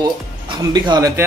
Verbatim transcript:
तो हम भी खा लेते हैं।